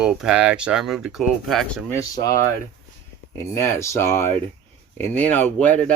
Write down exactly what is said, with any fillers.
coil packs. I removed the coil packs on this side and that side. And then I wet it